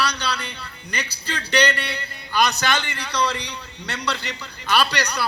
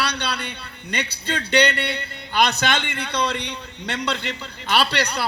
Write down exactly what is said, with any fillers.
రాగానే నెక్స్ట్ డేనే ఆ శాలరీ రికవరీ మెంబర్షిప్ ఆపేస్తాం.